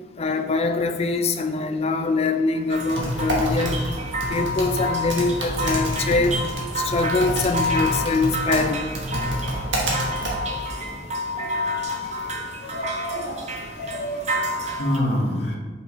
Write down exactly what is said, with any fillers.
uh, biographies and I love learning about the real peoples and living with their change, struggles and it's inspiring.